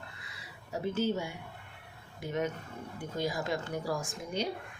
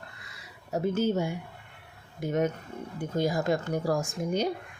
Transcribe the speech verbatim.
अभी D Y D Y देखो यहाँ पे अपने क्रॉस में लिए